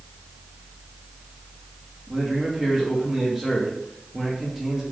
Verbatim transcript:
When a dream appears openly absurd, when it contains